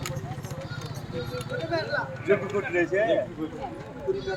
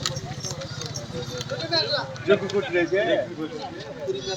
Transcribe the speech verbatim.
Look good,